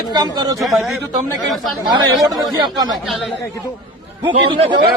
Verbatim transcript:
કામ કરો છો ભાઈ, બીજું તમને કઈ મારે એવોર્ડ નથી આપવાનો. હું કીધું